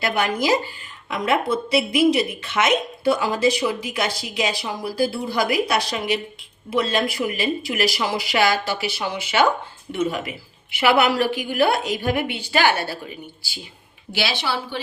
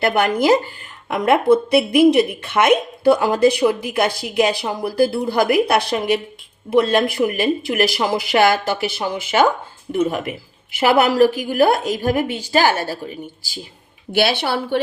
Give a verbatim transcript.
এটা বানিয়ে আমরা প্রত্যেক দিন যদি খাই তো আমাদের সর্দি কাশি গ্যাস অম্বল তো দূর হবেই, তার সঙ্গে বললাম শুনলেন চুলের সমস্যা ত্বকের সমস্যাও দূর হবে। সব আমলকিগুলো এইভাবে বীজটা আলাদা করে নিচ্ছি। গ্যাস অন করে